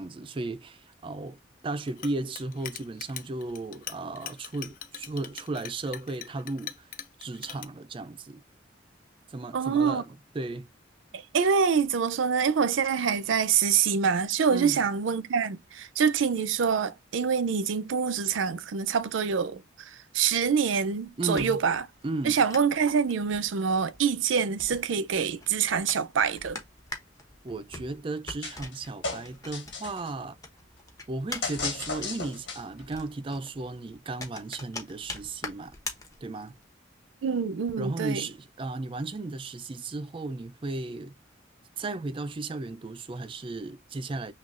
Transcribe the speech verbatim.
子，所以啊、呃，我大学毕业之后基本上就啊、呃、出出出来社会踏入职场了这样子。怎么怎么了？哦，对。因为怎么说呢？因为我现在还在实习嘛，所以我就嗯想问看，就听你说，因为你已经步入职场，可能差不多有十年左右嗯吧，就嗯。想问看一下你有没有什么意见是可以给职场小白的？我觉得职场小白的话，我会觉得说，因为你啊，你刚刚有提到说你刚完成你的实习嘛，对吗？嗯嗯，然后你对。实啊，你完成你的实习之后，你会再回到去校园读书，还是接下来